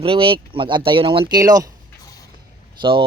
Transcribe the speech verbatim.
Every week mag-add tayo ng one kilo. So